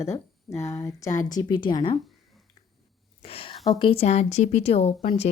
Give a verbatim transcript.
അത് chat G P T ആണ്. Okay, chat G P T open ചെയ്ത്